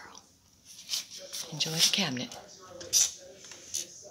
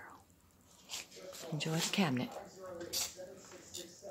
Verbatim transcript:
Enjoy the cabinet.